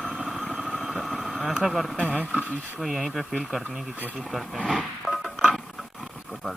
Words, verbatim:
ऐसा करते हैं कि इसको यहीं पे फिल करने की कोशिश करते हैं। इसको